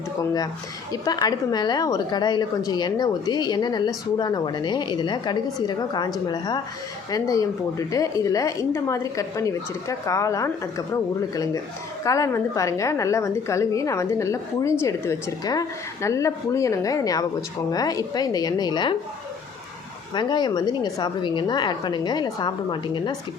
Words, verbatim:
எடுத்துக்கோங்க. இப்போ அடுப்பு மேலே ஒரு கடாயில் கொஞ்சம் எண்ணெய் ஊற்றி எண்ணெய் நல்லா சூடான உடனே இதில் கடுகு, சீரகம், காஞ்சி மிளகாய், வெந்தயம் போட்டுட்டு இதில் இந்த மாதிரி கட் பண்ணி வச்சுருக்க காளான், அதுக்கப்புறம் உருளைக்கிழங்கு. காளான் வந்து பாருங்கள் நல்லா வந்து கழுவி நான் வந்து நல்லா புழிஞ்சு எடுத்து வச்சுருக்கேன். நல்லா புளியணுங்க, இதை ஞாபகம் வச்சுக்கோங்க. இப்போ இந்த எண்ணெயில் வெங்காயம் வந்து நீங்கள் சாப்பிடுவீங்கன்னா ஆட் பண்ணுங்கள், இல்லை சாப்பிட மாட்டிங்கன்னா ஸ்கிப்